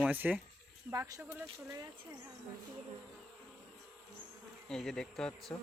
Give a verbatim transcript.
আছে বাক্সগুলো চলে গেছে আর বাকিগুলো এই যে দেখতে পাচ্ছ।